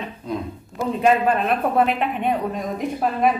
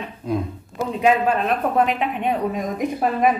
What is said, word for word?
Kung di garba, ano, kung ba may takanya, unay-unay sa palungan.